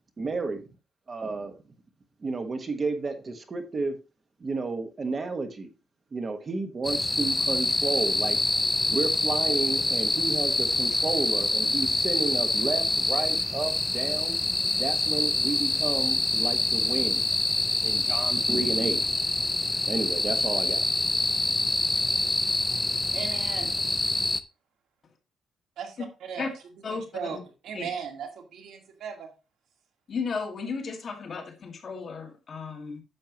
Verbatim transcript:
Mary, uh, you know, when she gave that descriptive, you know, analogy, you know, he wants to control, like we're flying and he has the controller and he's sending us left, right, up, down. That's when we become like the wind in John three and eight. Anyway, that's all I got. Amen. That's so good. That's so true. Amen. That's obedience if ever. You know, when you were just talking about the controller, um,